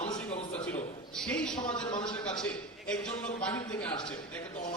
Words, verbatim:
মানসিক অবস্থা ছিল। সেই সমাজের মানুষের কাছে একজন লোক বাহির থেকে আসছে, দেখে তো